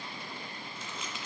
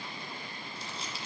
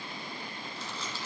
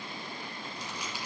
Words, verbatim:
(no speech)